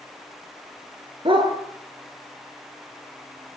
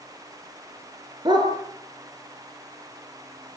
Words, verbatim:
(no speech)